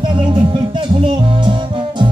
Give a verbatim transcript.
espectáculo